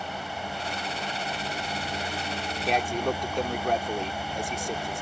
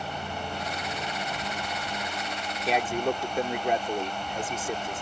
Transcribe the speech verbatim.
He actually looked at them regretfully as he sipped his